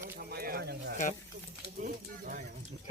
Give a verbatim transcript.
ครับ